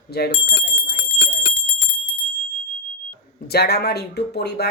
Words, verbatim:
জয় রক্ষাকালী মায়ের জয়। যারা আমার ইউটিউব পরিবার